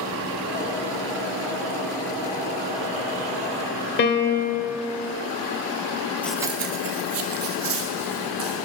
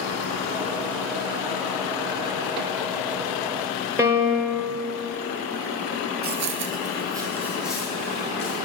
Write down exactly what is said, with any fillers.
(no speech)